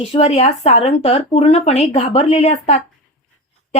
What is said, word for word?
ऐश्वर्या, सारंग तर पूर्णपणे घाबरलेले असतात.